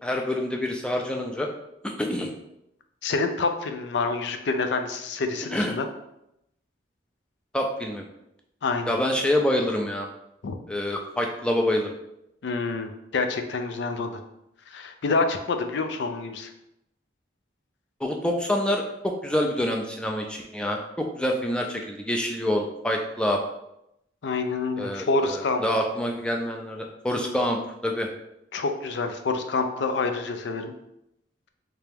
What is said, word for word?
her bölümde birisi harcanınca. Senin top filmin var mı Yüzüklerin Efendisi serisi dışında? Top filmim. Aynen. Ya ben şeye bayılırım ya. E, Fight Club'a bayılırım. Hmm, gerçekten güzeldi o da. Bir daha çıkmadı biliyor musun onun gibisi? O doksanlar çok güzel bir dönemdi sinema için ya. Çok güzel filmler çekildi. Yeşil Yol, Fight Club. Aynen öyle. E, Forrest Gump. Daha aklıma gelmeyenlerden. Forrest Gump tabii. Çok güzel. Forrest Gump'ı ayrıca severim.